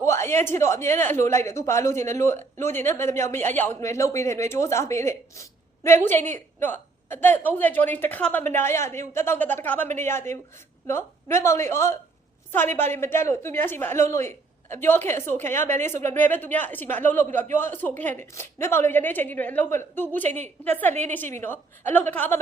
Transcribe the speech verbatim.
ကိုကအရင်ချစ်တော့အမြဲတမ်းအလိုလိုက်တယ်သူဘာလို့ချင်လဲလို့လို့ချင်တဲ့မဲ့တမြောင်မေးအရာတွေလှုပ်ပေးတယ်တွေစ조사ပေးတယ်တွေခုချိန်นี้တော့အသက်သုံးဆယ်ကျော်နေတစ်ခါမှမနာရသေးဘူးတက်တော့တက်တာတစ်ခါမှမနေရသေးဘူးနော်တွေမောင်လေးအော်စားလေးပါလေးမတက်လို့သူများရှိမှအလုံးလို့အပြောခဲ့အဆိုခံရမယ်လေးဆိုပြီးတော့တွေပဲသူများရှိမှအလုံးလို့ပြီးတော့ပြောအဆိုခဲ့တယ်တွေမောင်လေးယနေ့ချိန်ကြီးတွေအလုံးသူခုချိန်ကြီးနှစ်ဆယ့်လေးနှစ်ရှိပြီနော်အလုံးတစ်ခါမှ